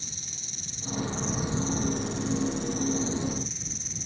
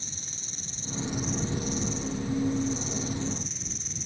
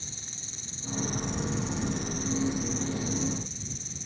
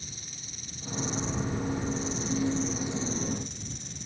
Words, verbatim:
(no speech)